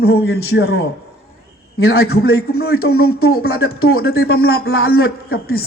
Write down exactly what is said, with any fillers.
nô yên chia ro nghe ai khúc lấy cũng nuôi tông nông tụ là đẹp tụ để băm lạp lá luậtกับ